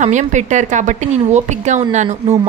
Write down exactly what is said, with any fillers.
సమయం పెట్టారు కాబట్టి నేను ఓపికగా ఉన్నాను. నువ్వు